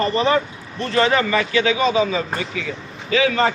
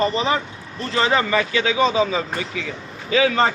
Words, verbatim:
Babalar bu joyda Makkaga odamlar Makkaga. Ey